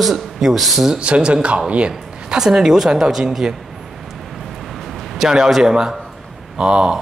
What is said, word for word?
是有时层层考验，它才能流传到今天。这样了解吗？哦。